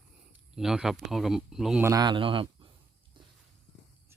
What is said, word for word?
เนาะครับเขาก็ลงมาหน้าแล้วเนาะครับ